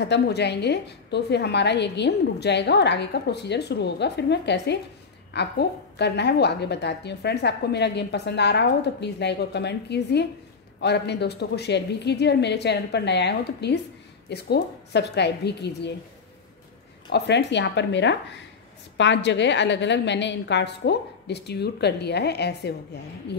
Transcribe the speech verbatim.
ख़त्म हो जाएंगे तो फिर हमारा ये गेम रुक जाएगा और आगे का प्रोसीजर शुरू होगा। फिर मैं कैसे आपको करना है वो आगे बताती हूँ। फ्रेंड्स, आपको मेरा गेम पसंद आ रहा हो तो प्लीज़ लाइक और कमेंट कीजिए और अपने दोस्तों को शेयर भी कीजिए, और मेरे चैनल पर नए आए हो तो प्लीज़ इसको सब्सक्राइब भी कीजिए। और फ्रेंड्स, यहाँ पर मेरा पांच जगह अलग अलग मैंने इन कार्ड्स को डिस्ट्रीब्यूट कर लिया है, ऐसे हो गया है।